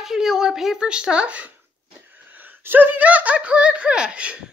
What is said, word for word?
You don't want to pay for stuff. So if you got a car crash,